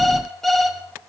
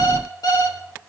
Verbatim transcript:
(no speech)